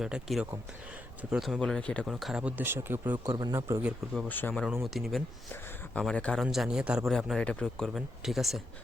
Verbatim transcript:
এটা কীরকম। তো প্রথমে বলে রাখি, এটা কোনো খারাপ উদ্দেশ্য কেউ প্রয়োগ করবেন না। প্রয়োগের পূর্বে অবশ্যই আমার অনুমতি নেবেন, আমার কারণ জানিয়ে তারপরে আপনারা এটা প্রয়োগ করবেন, ঠিক আছে।